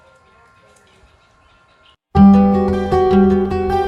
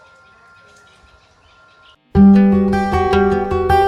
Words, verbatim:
(no speech)